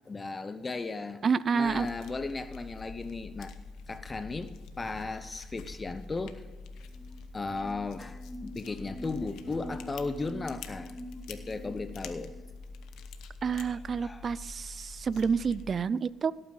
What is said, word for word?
Udah lega ya. Uh-uh. Nah, boleh nih aku nanya lagi nih. Nah, kakak nih pas skripsian tuh uh, bikinnya tuh buku atau jurnal kak? Jadi kau boleh tahu. Uh, kalau pas sebelum sidang itu